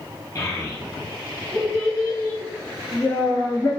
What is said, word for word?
Yeah.